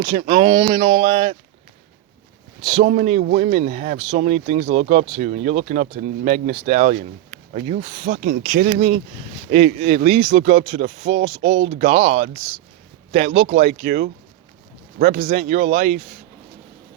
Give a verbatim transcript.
Rome and all that. So many women have so many things to look up to, and you're looking up to Meg Thee Stallion. Are you fucking kidding me? It, at least look up to the false old gods that look like you, represent your life.